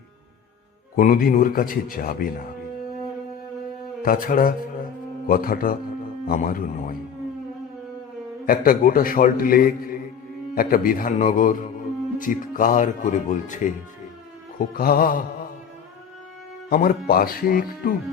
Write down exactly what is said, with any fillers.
কোনোদিন ওর কাছে যাবে না। তাছাড়া কথাটা আমারও নয়। একটা গোটা সল্ট লেক, একটা বিধাননগর চিৎকার করে বলছে, খোকা আমার পাশে একটু